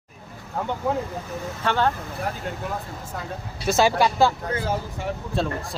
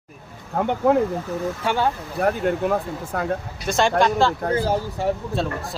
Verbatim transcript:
थांबा कोण आहे थांबा ज्या अधिकारी कोण असेल ते सांगा ते साहेब काढता चलो